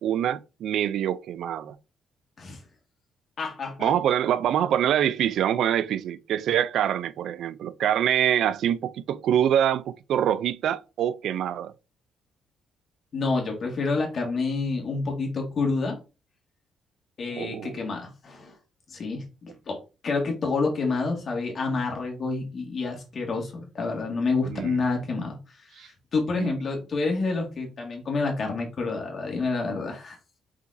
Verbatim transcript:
una medio quemada. Vamos a poner, vamos a ponerla difícil, vamos a ponerla difícil. Que sea carne, por ejemplo. Carne así un poquito cruda, un poquito rojita o quemada. No, yo prefiero la carne un poquito cruda eh, oh. que quemada. Sí, creo que todo lo quemado sabe amargo y, y, y asqueroso. La verdad, no me gusta mm. nada quemado. Tú, por ejemplo, tú eres de los que también come la carne cruda, ¿verdad? Dime la verdad.